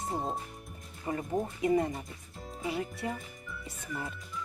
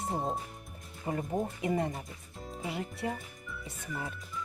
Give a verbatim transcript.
село, про любов і ненависть, про життя і смерть.